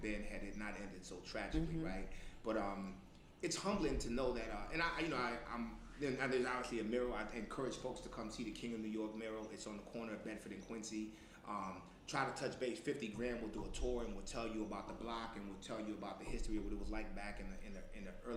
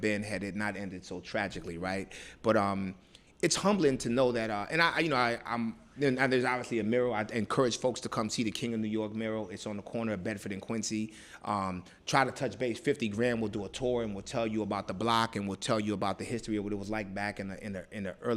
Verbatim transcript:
been had it not ended so tragically, mm-hmm. right? But um, it's humbling to know that, uh, and I, you know, I, I'm. Then there's obviously a mural. I encourage folks to come see the King of New York mural. It's on the corner of Bedford and Quincy. Um, try to touch base. fifty grand. We'll do a tour and we'll tell you about the block and we'll tell you about the history of what it was like back in the in the in the early.